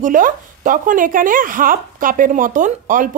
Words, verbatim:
গুলো তখন এখানে হাফ কাপের মতন অল্প